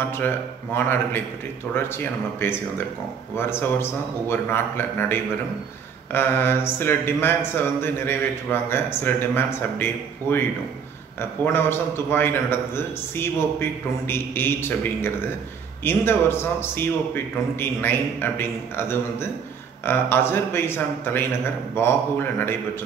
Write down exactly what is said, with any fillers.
மற்ற மாநாடுகளை பற்றி தொடர்ச்சியாக நம்ம பேசி வந்திருக்கோம். வருஷ வருஷம் ஒவ்வொரு நாட்டில் நடைபெறும். சில டிமாண்ட்ஸை வந்து நிறைவேற்றுவாங்க, சில டிமாண்ட்ஸ் அப்படியே போயிடும். போன வருஷம் துபாயில் நடந்தது சிஓபி டுவெண்ட்டி எயிட் அப்படிங்கிறது. இந்த வருஷம் சிஓபி டுவெண்ட்டி நைன் அப்படிங் அது வந்து அஜர்பைசான் தலைநகர் பாகுவில் நடைபெற்றது.